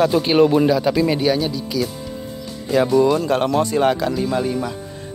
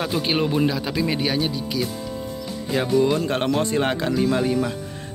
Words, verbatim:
Satu kilo bunda, tapi medianya dikit. Ya bun, kalau mau silakan lima puluh lima.